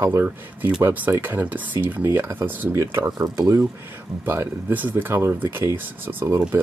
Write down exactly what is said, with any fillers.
color. The website kind of deceived me. I thought this was going to be a darker blue, but this is the color of the case, so it's a little bit